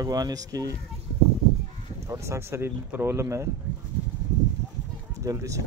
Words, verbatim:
भगवान इसकी थोड़ा सा शरीर में प्रॉब्लम है, जल्दी से